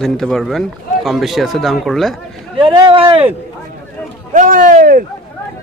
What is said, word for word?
নিতে পারবেন, কম বেশি আছে দাম করলে।